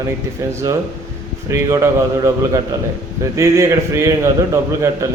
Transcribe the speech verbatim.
మనకి tiffins free కూడా కాదు, డబ్బులు కట్టాలి. ప్రతిదీ ఇక్కడ ఫ్రీ ఏం కాదు, డబ్బులు కట్టాలి.